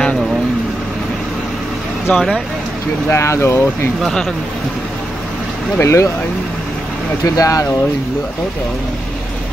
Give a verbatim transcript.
Rồi. Rồi đấy. Chuyên gia rồi. Vâng. Nó phải lựa, chuyên gia rồi, lựa tốt rồi.